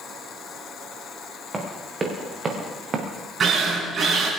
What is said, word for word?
(no speech)